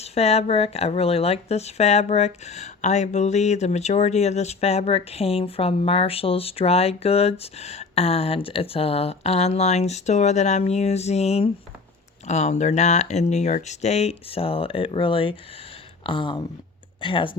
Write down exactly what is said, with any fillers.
fabric. I really like this fabric. I believe the majority of this fabric came from Marshall's Dry Goods, and it's a online store that I'm using. Um, they're not in New York State, so it really um, has